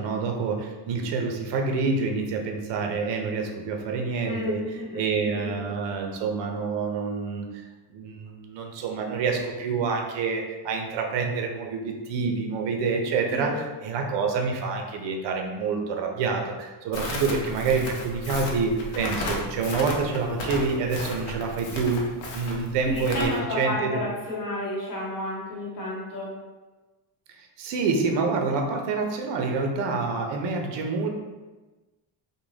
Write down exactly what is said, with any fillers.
no, dopo il cielo si fa grigio e inizi a pensare: "Eh, non riesco più a fare niente, Mh. e, uhm, insomma no non mhmm, non insomma, non riesco più anche a intraprendere nuovi obiettivi, nuove idee, eccetera", Mh-mh. e la cosa mi fa anche diventare molto arrabbiato, soprattutto perché magari in alcuni casi penso: "ceh una volta ce la facevi e adesso non ce la fai più, un tempo Quindi eri sei una tua efficiente parte del" razionale, diciamo, anche ogni tanto. Sì, sì, ma guarda la parte razionale in realtà emerge mol